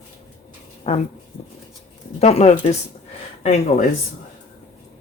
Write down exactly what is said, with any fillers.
Um, don't know if this angle is